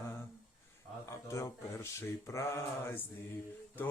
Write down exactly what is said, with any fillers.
А то перший праздник.